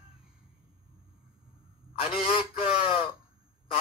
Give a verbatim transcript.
आणि एक